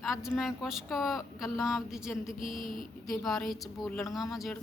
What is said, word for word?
ਅੱਜ ਮੈਂ ਕੁਝ ਕੁ ਗੱਲਾਂ ਆਪਦੀ ਜ਼ਿੰਦਗੀ ਦੇ ਬਾਰੇ ਚ ਬੋਲਣੀਆਂ ਵਾ ਜਿਹੜੀਆਂ